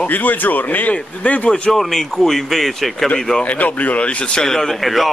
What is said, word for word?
I due giorni? Nei due giorni in cui invece, capito? È d'obbligo la ricezione del pubblico.